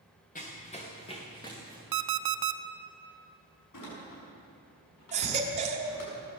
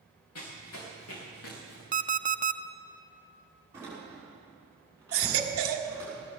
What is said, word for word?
(no speech)